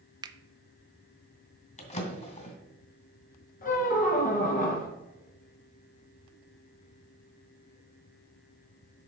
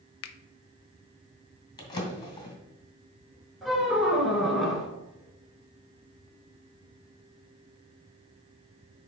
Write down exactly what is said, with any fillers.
(no speech)